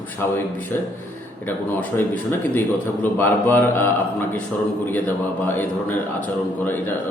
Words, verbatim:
খুব স্বাভাবিক বিষয়, এটা কোনো অস্বাভাবিক বিষয় না। কিন্তু এই কথাগুলো বারবার আপনাকে স্মরণ করিয়ে দেওয়া বা এই ধরনের আচরণ করা, এটা